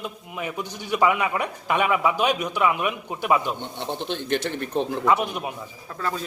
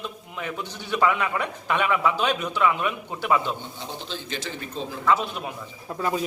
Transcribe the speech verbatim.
প্রতিশ্রুতি পালন না করে তাহলে আমরা বাধ্য হয় বৃহত্তর আন্দোলন করতে বাধ্য হব। আপাতত বিক্ষোভ আপাতত বন্ধ আছে।